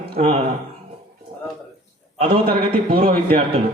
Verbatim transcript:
పదవ తరగతి పూర్వ విద్యార్థులు